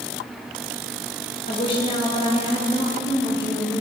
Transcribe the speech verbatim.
Aku sini apa-apa